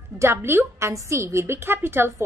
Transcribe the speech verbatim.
W and C will be capital for